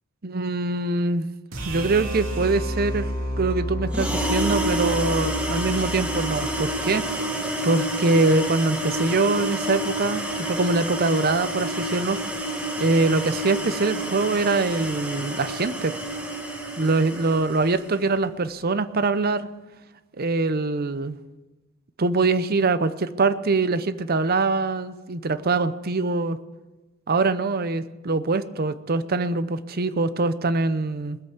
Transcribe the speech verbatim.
Mm, yo creo que puede ser lo que tú me estás diciendo, pero al mismo tiempo no. ¿Por qué? Porque cuando empecé yo en esa época, que fue como la época dorada, por así decirlo, eh, lo que hacía especial el juego era el- la gente, lo, lo- lo abierto que eran las personas para hablar. El, tú podías ir a cualquier parte y la gente te hablaba, interactuaba contigo. Ahora no, es lo opuesto. Todos están en grupos chicos, todos están en